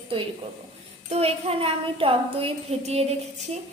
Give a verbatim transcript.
তৈরি করব। তো এখানে আমি টক দই ফেটিয়ে রেখেছি,